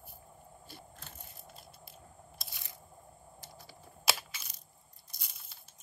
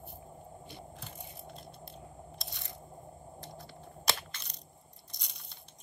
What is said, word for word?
(no speech)